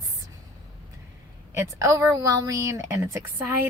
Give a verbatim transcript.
it's it's overwhelming and it's exciting.